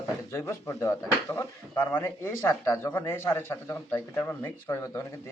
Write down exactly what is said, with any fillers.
থাকে জৈব স্পর্শ দেওয়া থাকে, তখন তার মানে এই সারটা যখন এই সারের সাথে যখন ট্রাইকোডার্মা মিক্স করবে তখন কিন্তু